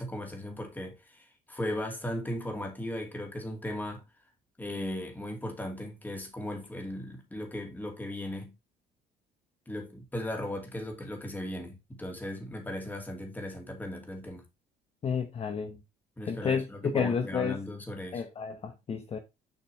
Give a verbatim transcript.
conversación porque fue bastante informativa y creo que es un tema eh, muy importante, que es como el, el- lo que, lo que viene, lo- pues la robótica es lo que, lo que se viene. Entonces me parece bastante interesante aprender del tema. Sí, dale. Bueno, espero, Entonces, espero que si quieres podamos seguir después, hablando sobre eso. epa, epa, listo.